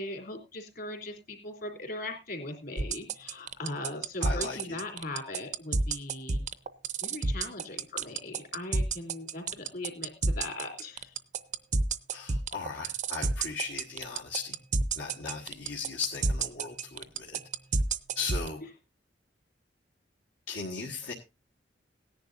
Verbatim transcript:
hope discourages people from interacting with me. Uh, so I like breaking it. that habit would be very challenging for me. I can definitely admit to that. All right, I appreciate the honesty. Not not the easiest thing in the world to admit. So, can you think